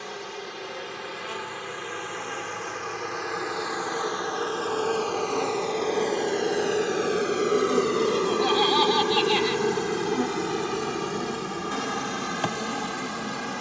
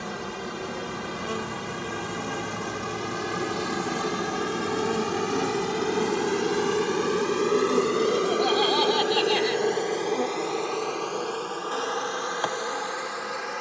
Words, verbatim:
(no speech)